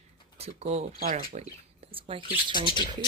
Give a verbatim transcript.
to go far away. That's why he's trying to feed.